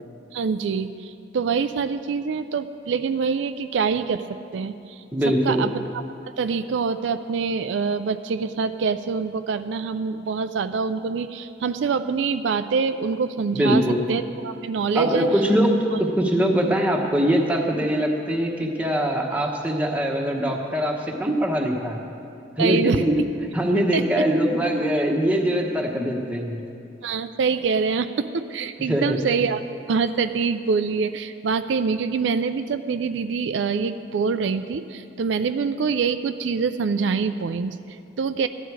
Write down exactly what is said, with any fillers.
हाँ जी। तो वही सारी चीजें हैं, तो लेकिन वही है कि क्या ही कर सकते हैं। सबका बिल्कुल। अपना अपना तरीका होता है अपने अ, बच्चे के साथ कैसे उनको करना है। हम बहुत ज्यादा उनको नहीं, हम सिर्फ अपनी बातें उनको समझा बिल्कुल। सकते हैं, तो हमें अब नॉलेज है कुछ लोग, हम तो कुछ लोग बताएं आपको ये तर्क देने लगते हैं कि क्या आपसे जा- अ, मतलब डॉक्टर आपसे कम पढ़ा लिखा है। हमने सही सही हमने देखा है लोग बाग अ, ये जो है तर्क देते हैं। हाँ सही कह रहे हैं आप एकदम सही, आप बात सटीक बोली है। वाकई में, क्योंकि मैंने भी जब मेरी दीदी अ, ये बोल रही थी, तो मैंने भी उनको यही कुछ चीजें समझाई, पॉइंट्स। तो वो कह